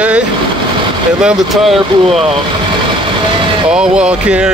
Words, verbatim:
and then the tire blew out. All while carrying